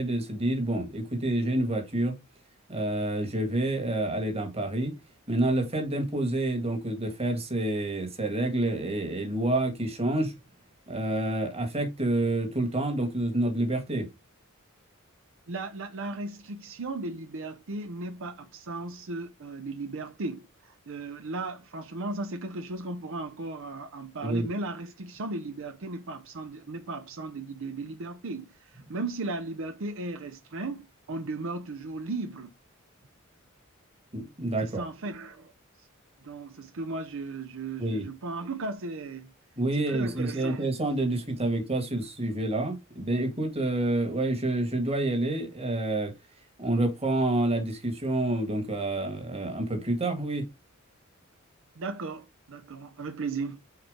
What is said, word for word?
de se dire, bon, écoutez, j'ai une voiture, euh, je vais euh, aller dans Paris. Maintenant, le fait d'imposer, donc de faire ces, ces règles et, et lois qui changent, euh, affecte euh, tout le temps donc, notre liberté. La, la, la restriction des libertés n'est pas absence euh, de liberté. Euh, là, franchement, ça c'est quelque chose qu'on pourra encore euh, en parler, oui. Mais la restriction des libertés n'est pas absente n'est pas absente de, de, de liberté. Même si la liberté est restreinte, on demeure toujours libre. D'accord. C'est ça en fait. Donc c'est ce que moi je, je, oui. je, je pense. En tout cas, c'est... Oui, c'est intéressant de discuter avec toi sur ce sujet-là. Ben, écoute, euh, ouais, je, je dois y aller. Euh, on reprend la discussion donc euh, un peu plus tard, oui. D'accord, d'accord, avec plaisir.